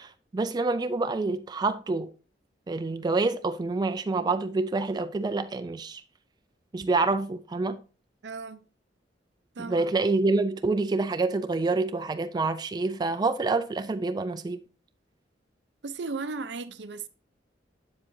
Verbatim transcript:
بس لمّا بييجوا بقى يتحطّوا في الجواز أو في إن هُم يعيشوا مع بعض في بيت واحد أو كده لأ، مش مش بيعرفوا فاهمة؟ آه، زي فاهمة. تلاقي زي ما بتقولي كده حاجات اتغيّرت وحاجات ما أعرفش إيه، فهو في الأول وفي الآخر بيبقى نصيب. بُصّي، هو أنا معاكِ، بس